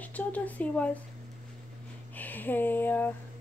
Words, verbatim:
to see was here.